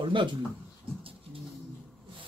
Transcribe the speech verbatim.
얼마 주는 거예요?